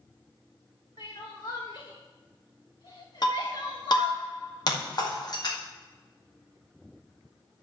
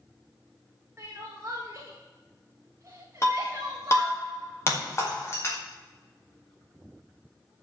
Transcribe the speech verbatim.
(no speech)